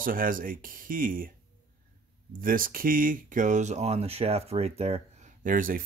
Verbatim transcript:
Also has a key. This key goes on the shaft right there. There's a